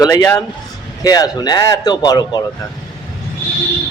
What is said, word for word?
চলে যান, খেয়ে আসুন, এত বড় পরোটা।